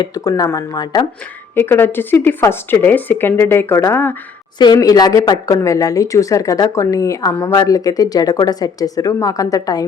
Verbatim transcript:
ఎత్తుకున్నాం అనమాట. ఇక్కడ వచ్చేసి ఇది ఫస్ట్ డే. సెకండ్ డే కూడా సేమ్ ఇలాగే పట్టుకొని వెళ్ళాలి. చూసారు కదా, కొన్ని అమ్మవార్లకైతే జడ కూడా సెట్ చేశారు. మాకంత టైం